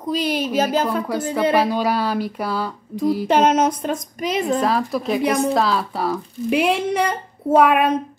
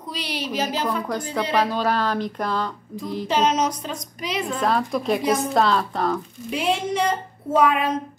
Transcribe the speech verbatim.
Qui vi abbiamo con fatto questa panoramica tutta di la nostra spesa. Esatto, che abbiamo è costata ben quaranta